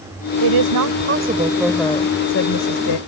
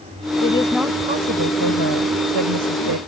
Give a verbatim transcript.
"It is not possible for her," said Missus West.